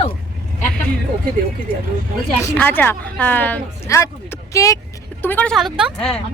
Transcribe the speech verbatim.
আচ্ছা কেক তুমি করেছো আলুর দম?